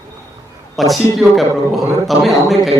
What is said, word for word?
પછીનો કે પ્રભુ હવે તમે અમે કઈ